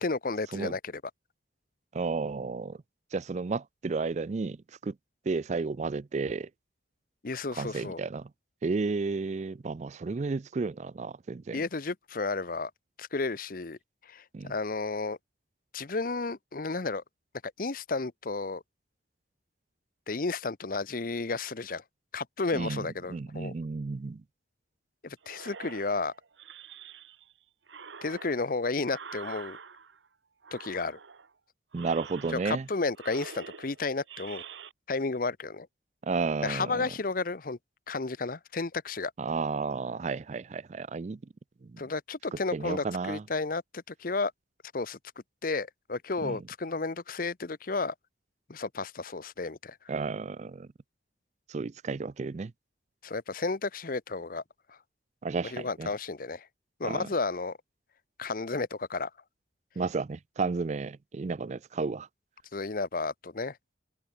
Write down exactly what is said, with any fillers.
手の込んだやつじゃなければ。ああ、じゃあその待ってる間に作って最後混ぜていや、そうそ完うそ成みたいな。ええまあまあ、それぐらいで作れるならな、全う。然。家とじゅっぷんあれば作れるし、うん。あのー自分、なんだろう、なんかインスタントってインスタントの味がするじゃん。カップ麺もそうだうん、けど、やうん、うん、うん。っぱ手作りは、手作りの方がいいなって思う時がある。うんなるほどちょ、カッね。プ麺とかインスタント食いたいなって思うタイミングもあるけどね。幅があ広がるほん感じかな選択肢が。あ、ああ、はいはいはいはい。あ、いい。そうだ、ちょっと手の込ん作ってみようだ作りかな。たいなって時は、ソース作って、あ今日うん。作るのめんどくせえって時は、そのパスタソースで、みたいな。あーそういう使い分けでね。そう、やっぱ選択肢増えた方が、あ、お昼ご飯楽確かにね。しいんでね。まあ、まずあはあの、缶詰とかから、まずはね、缶詰、稲葉のやつ買うわ。ちょっと稲葉とね、